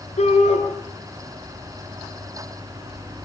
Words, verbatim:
(no speech)